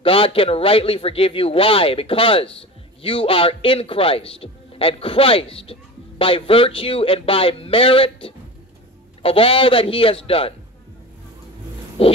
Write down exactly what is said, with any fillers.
God can rightly forgive you. Why? Because you are in Christ. And Christ, by virtue and by merit of all that he has done,